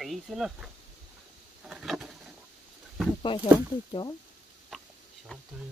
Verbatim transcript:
tí xíu nữa coi sống tôi chó sống tôi